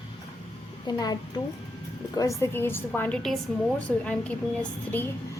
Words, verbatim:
You can add two because the cage the quantity is more, so I'm keeping as three.